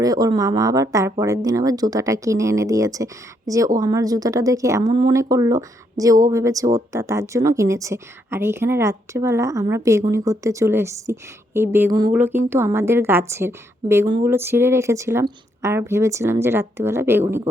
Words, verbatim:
ওর মামা আবার তারপরের দিন আবার জুতাটা কিনে এনে দিয়েছে, যে ও আমার জুতাটা দেখে এমন মনে করলো যে ও ভেবেছে ওরটা, তার জন্য কিনেছে। আর এইখানে রাত্রিবেলা আমরা বেগুনি করতে চলে এসেছি। এই বেগুনগুলো কিন্তু আমাদের গাছের বেগুনগুলো ছিঁড়ে রেখেছিলাম আর ভেবেছিলাম যে রাত্রিবেলা বেগুনি